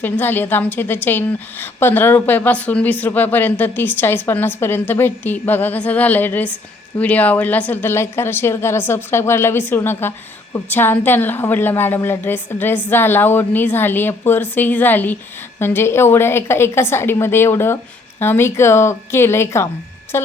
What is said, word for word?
झाली. आता आमच्या इथं चेन पंधरा रुपयापासून वीस रुपयापर्यंत तीस चाळीस पन्नासपर्यंत भेटती. बघा कसा झाला आहे ड्रेस. व्हिडिओ आवडला असेल तर लाईक करा, शेअर करा, सबस्क्राईब करायला विसरू नका. खूप छान त्यांना आवडला मॅडमला ड्रेस. ड्रेस झाला, ओढणी झाली, पर्सही झाली. म्हणजे एवढ्या एका एका साडीमध्ये एवढं मी क केलं आहे काम.